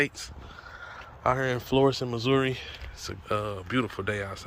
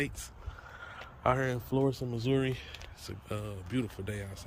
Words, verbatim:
Out here in Florissant, Missouri. It's a uh, beautiful day outside.